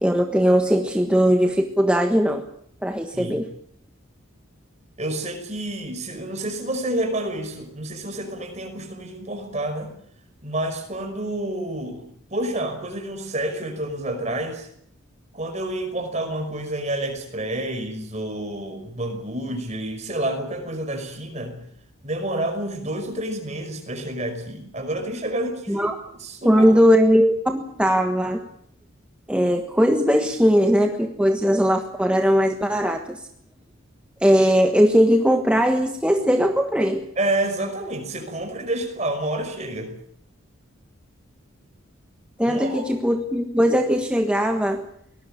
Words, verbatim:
Eu não tenho sentido dificuldade, não, para Sim. receber. Eu sei que, se- eu não sei se você reparou isso, não sei se você também tem o costume de importar, né? Mas quando, poxa, coisa de uns sete, oito anos atrás, quando eu ia importar alguma coisa em AliExpress ou Banggood, sei lá, qualquer coisa da China, demorava uns dois ou três meses para chegar aqui. Agora tem chegado em quinze minutos, super Quando eu importava é, coisas baixinhas, né? Porque coisas lá fora eram mais baratas. É, eu tinha que comprar e esquecer que eu comprei. É, exatamente. Você compra e deixa lá, uma hora chega. Tanto que, Uma... tipo, tinha coisa que chegava.